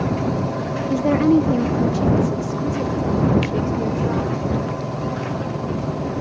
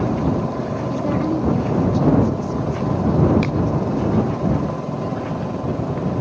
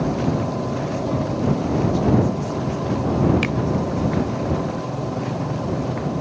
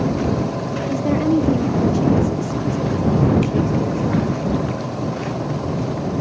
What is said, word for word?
Is there anything by chance besides the thought of choosing a job?